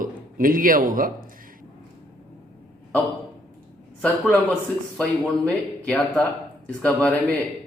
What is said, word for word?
मिल गया होगा। अब circular number six five one में क्या था इसका बारे में